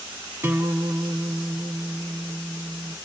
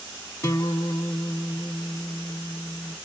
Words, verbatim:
(no speech)